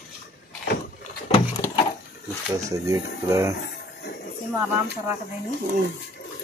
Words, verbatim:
इस तरह से गेट खुला है, इसे में आराम से रख देंगे।